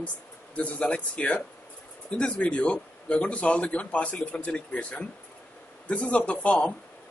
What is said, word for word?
This is Alex here. In this video, we are going to solve the given partial differential equation. This is of the form